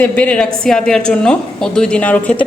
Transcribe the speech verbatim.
বেড়ে রাখছি আদিয়ার জন্য, ও দুই দিন আরও খেতে